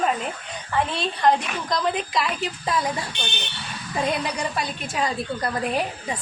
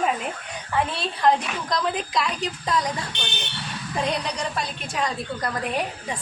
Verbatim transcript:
आले आणि हळदी कुंकामध्ये काय गिफ्ट आलं दाखवते. तर हे नगरपालिकेच्या हळदी कुंकामध्ये हे